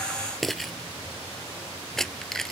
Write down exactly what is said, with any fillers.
(no speech)